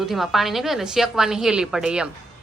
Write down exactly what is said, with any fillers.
દૂધીમાં પાણી નાખી એટલે શેકવાની હેલી પડે એમ.